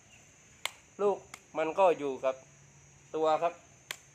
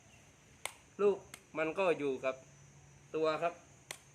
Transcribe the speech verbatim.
ลูกมันก็อยู่กับตัวครับ